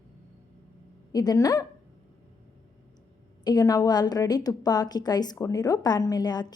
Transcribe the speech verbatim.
ಇದನ್ನು ಈಗ ನಾವು ಆಲ್ರೆಡಿ ತುಪ್ಪ ಹಾಕಿ ಕಾಯಿಸ್ಕೊಂಡಿರೋ ಪ್ಯಾನ್ ಮೇಲೆ ಹಾಕಿ